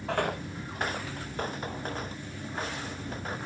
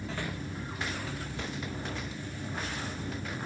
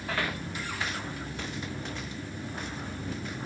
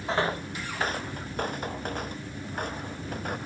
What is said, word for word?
(no speech)